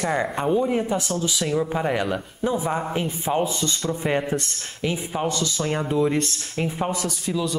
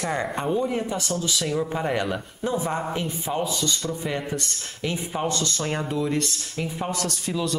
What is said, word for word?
buscar a orientação do Senhor para ela. Não vá em falsos profetas, em falsos sonhadores, em falsas filosofias,